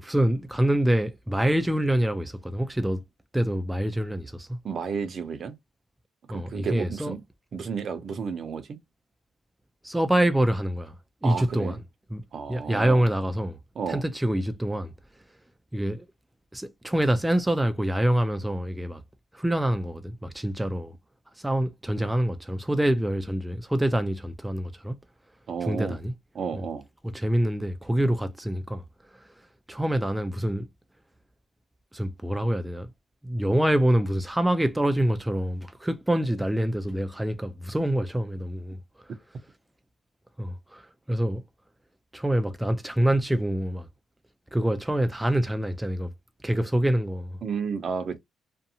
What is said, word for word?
무슨 갔는데 마일즈 훈련이라고 있었거든. 혹시 너 때도 마일즈 훈련 있었어? 마일지 훈련? 그, 어, 그 이게 뭐 이게 서, 무슨 무슨 일, 아, 무슨 용어지? 서바이벌을 하는 거야. 아, 이 주 그래? 동안. 야, 어, 야영을 나가서 어, 텐트 치고 이 주 동안 이게 세- 총에다 센서 달고 야영하면서 이게 막 훈련하는 거거든. 막 진짜로 싸운 전쟁하는 것처럼 소대별 전쟁, 소대 단위 전투하는 것처럼 중대 어, 단위. 어, 어. 어. 어, 재밌는데 거기로 갔으니까 처음에 나는 무슨 무슨 뭐라고 해야 되냐? 영화에 보는 무슨 사막에 떨어진 것처럼 막 흙먼지 날리는 데서 내가 가니까 무서운 거야 처음에 너무. 어. 그래서 처음에 막 나한테 장난치고 막 그거 처음에 다 하는 장난 있잖아. 이거 계급 속이는 거. 음, 아, 그